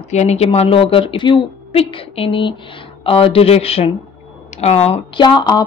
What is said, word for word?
यानी कि मान लो अगर if you pick any direction, क्या आप